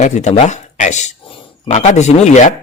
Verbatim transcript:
R ditambah S. Maka di sini lihat